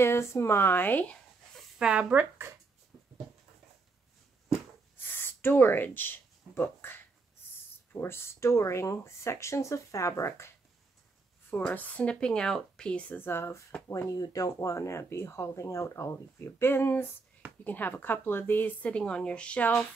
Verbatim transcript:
is my fabric storage book for storing sections of fabric for snipping out pieces of when you don't want to be hauling out all of your bins. You can have a couple of these sitting on your shelf